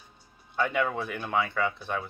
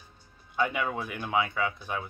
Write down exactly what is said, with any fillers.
I never was into Minecraft because I was